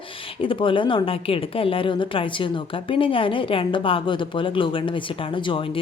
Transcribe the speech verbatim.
ഇതുപോലെ ഒന്ന് ഉണ്ടാക്കിയെടുക്കുക. എല്ലാവരും ഒന്ന് ട്രൈ ചെയ്ത് നോക്കുക. പിന്നെ ഞാൻ രണ്ട് ഭാഗം ഇതുപോലെ ഗ്ലൂ ഗണ്ണ് വെച്ചിട്ടാണ് ജോയിൻറ്റ്